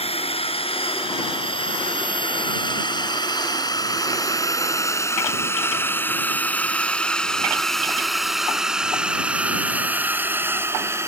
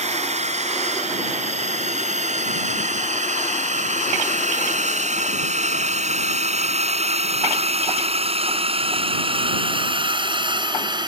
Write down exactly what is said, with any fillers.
(no speech)